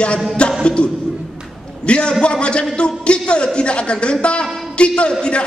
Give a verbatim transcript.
Dia tak betul. Dia buat macam itu, kita tidak akan terhentak, kita tidak